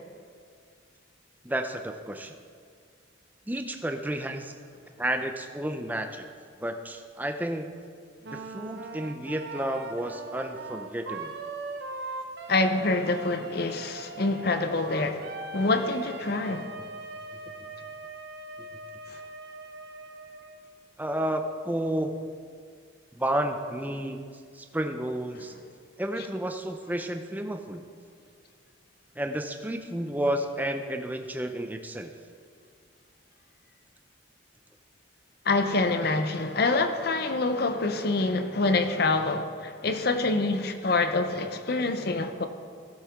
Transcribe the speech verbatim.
That's a tough question. Each country has had its own magic, but I think the food in Vietnam was unforgettable. I've heard the food is incredible there. What did you try? Uh, po, banh mi, spring rolls, everything was so fresh and flavorful. And the street food was an adventure in itself. I can imagine. I love trying local cuisine when I travel. It's such a huge part of experiencing a